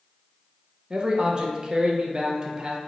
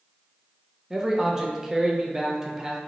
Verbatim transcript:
Every object carried me back to past